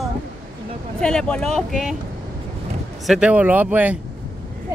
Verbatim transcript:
¿Se le voló o qué? ¿Se te voló, pues?